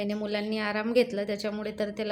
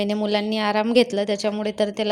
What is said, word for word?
त्याने मुलांनी आराम घेतला त्याच्यामुळे तर त्याला